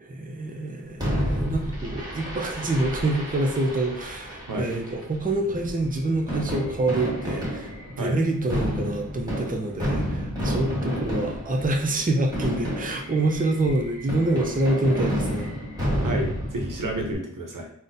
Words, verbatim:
ええ、なんかこう、一般人の感覚からすると、はい。ええと、他の会社に自分の会社を変わるって、デはい。メリットなのかなと思ってたので、ちょっとこれは新しい発見で面白そうなので、自分でも調べてみたいですね。はい、ぜひ調べてみてください。